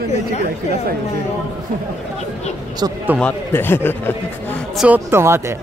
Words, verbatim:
ちょっと待ってちょっと待て